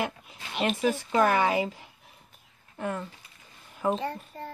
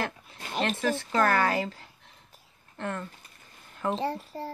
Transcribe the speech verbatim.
and subscribe. Um, hope.